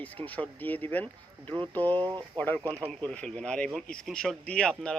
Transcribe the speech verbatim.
Screenshot দিয়ে দিবেন, দ্রুত অর্ডার কনফার্ম করে ফেলবেন। আর এবং স্ক্রিনশট দিয়ে আপনারা